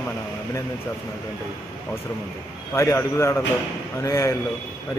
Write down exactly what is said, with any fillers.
మనం అభినందించాల్సినటువంటి అవసరం ఉంది. వారి అడుగుదాడల్లో అనుయాయుల్లో మరి